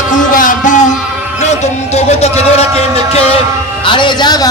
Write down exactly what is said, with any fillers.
Cuba, bu, no tum to go to que dora que me que are ya